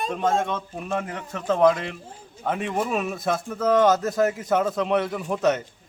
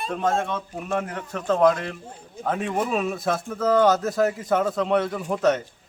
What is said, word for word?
तर माझ्या गावात पुन्हा निरक्षरता वाढेल. आणि वरून शासनाचा आदेश आहे की शाळा समायोजन होत आहे.